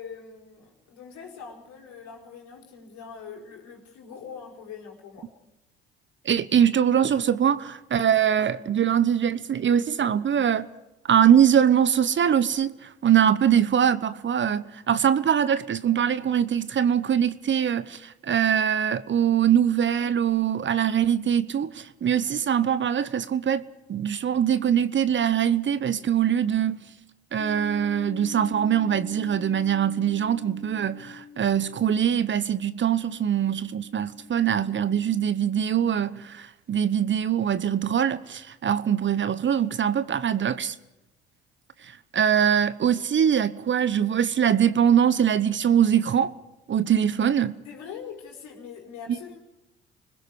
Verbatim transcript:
Euh, donc ça, c'est un peu le- l'inconvénient qui me vient, euh, le, le plus gros inconvénient pour moi. Et, et je te rejoins sur ce point euh, de l'individualisme. Et aussi, c'est un peu euh, un isolement social aussi. On a un peu des fois, euh, parfois... euh, Alors c'est un peu paradoxe parce qu'on parlait qu'on était extrêmement connecté euh, euh, aux nouvelles, au- à la réalité et tout. Mais aussi, c'est un peu un paradoxe parce qu'on peut être justement déconnecté de la réalité parce qu'au lieu de euh, de s'informer, on va dire, de manière intelligente. On peut euh, euh, scroller et passer du temps sur son, sur son smartphone à regarder juste des vidéos, euh, des vidéos, on va dire, drôles, alors qu'on pourrait faire autre chose. Donc c'est un peu paradoxe. Euh, aussi, à quoi je vois aussi la dépendance et l'addiction aux écrans, au téléphone. C'est vrai que c'est... Mais, mais absolument.